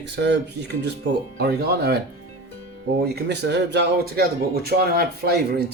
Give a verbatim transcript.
Mix herbs, you can just put oregano in, or you can miss the herbs out altogether, but we're trying to add flavour into